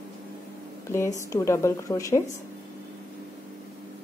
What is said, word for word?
place two double crochets,